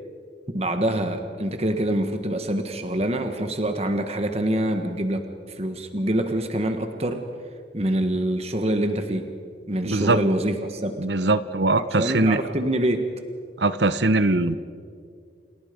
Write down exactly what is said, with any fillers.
بعدها انت كده كده المفروض تبقى ثابت في شغلانة، وفي نفس الوقت عندك حاجة تانية بتجيب لك فلوس، بتجيب لك فلوس كمان اكتر من الشغل اللي انت فيه، من الشغل بالظبط. الوظيفة الثابتة. بالظبط، هو اكتر عشان انت سن عارف تبني بيت. اكتر سن